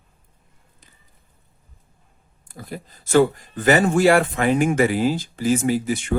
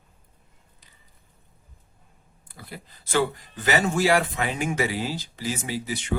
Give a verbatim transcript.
Okay, so when we are finding the range, please make this sure